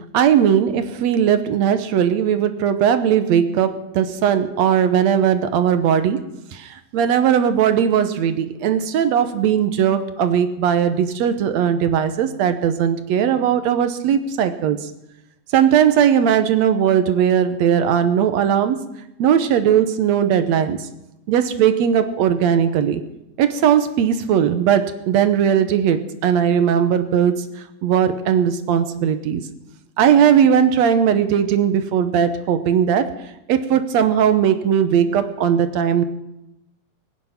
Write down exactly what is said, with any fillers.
I mean, if we lived naturally, we would probably wake up the sun or whenever the, our body, whenever our body was ready, instead of being jerked awake by a digital uh, devices that doesn't care about our sleep cycles. Sometimes I imagine a world where there are no alarms, no schedules, no deadlines, just waking up organically. It sounds peaceful, but then reality hits, and I remember bills, work, and responsibilities. I have even tried meditating before bed, hoping that it would somehow make me wake up on the time.